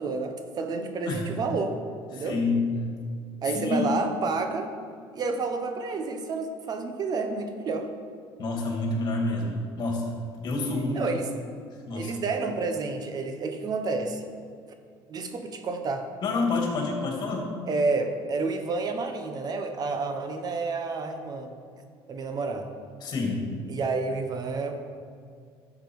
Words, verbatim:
ela tá dando de presente o valor, entendeu? Sim, Aí você vai sim. lá, paga, e aí o valor vai pra eles. Eles faz- fazem o que quiser, muito melhor. Nossa, muito melhor mesmo. Nossa, eu sou. Não, eles, eles Nossa. deram um presente. Eles, é o que que acontece? Desculpa te cortar. Não, não, pode, pode, pode falar. É, era o Ivan e a Marina, né? A, a Marina é a irmã da minha namorada. Sim. E aí o Ivan é